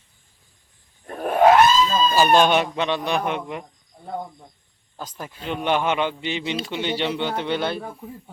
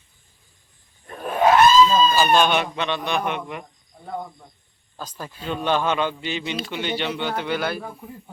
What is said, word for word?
আল্লাহু আকবার, আল্লাহু আকবার, আস্তাগফিরুল্লাহ রাব্বি মিন কুল্লি যামবি ওয়া তুবু ইলাইহি।